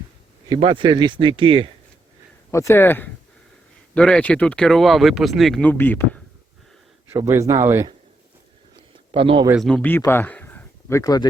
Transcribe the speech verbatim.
Хіба це лісники? Оце, до речі, тут керував випускник Нубіп. Щоб ви знали, панове з Нубіпа, викладачі.